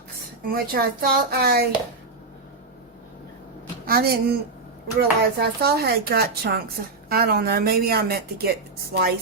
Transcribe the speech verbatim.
which I thought I, I didn't realize, I thought I had gut chunks. I don't know, maybe I meant to get sliced.